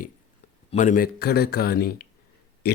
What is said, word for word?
మనం ఎక్కడ కానీ